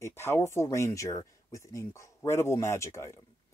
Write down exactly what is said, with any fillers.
a powerful ranger with an incredible magic item.